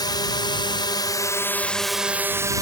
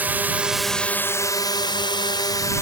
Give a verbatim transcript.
(no speech)